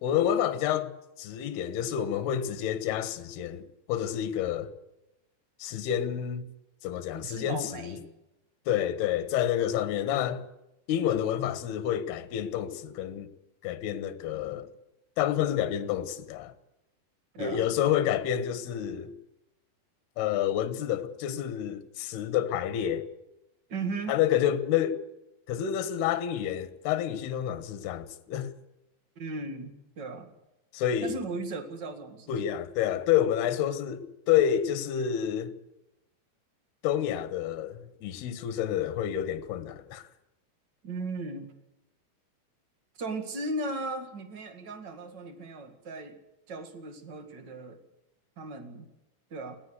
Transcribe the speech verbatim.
我们的玩法比较直一点，就是我们会直接加时间，或者是一个时间怎么讲？时间词，对对，在那个上面。那英文的文法是会改变动词跟改变那个，大部分是改变动词的、啊，有有时候会改变就是呃文字的，就是词的排列。嗯哼，它、啊、那个就那，可是那是拉丁语言，拉丁语系通常是这样子的。嗯，对啊。所以，但是母语者不知道这种事。不一样，对啊，对我们来说是对，就是东亚的语系出身的人会有点困难。嗯，总之呢，你朋友，你刚刚讲到说，你朋友在教书的时候觉得他们，对啊，